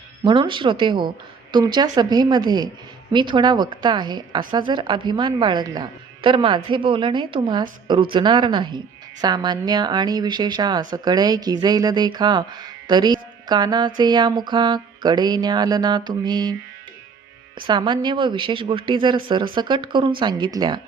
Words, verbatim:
म्हणून श्रोतेहो, तुमच्या सभेमध्ये मी थोडा वक्ता आहे असा जर अभिमान बाळगला तर माझे बोलणे तुम्हास रुचणार नाही. सामान्य आणि विशेषा सकळे की जैल देखा, तरी कानाचे या मुखा कडे न्याल ना तुम्ही. सामान्य व विशेष गोष्टी जर सरसकट करून सांगितल्या